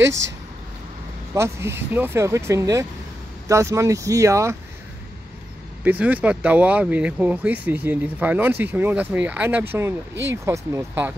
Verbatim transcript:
ist, was ich noch verrückt finde, dass man hier bis Höchstbadauer, wie hoch ist sie hier in diesem Fall, neunzig Millionen, dass man hier eineinhalb Stunden eh kostenlos parken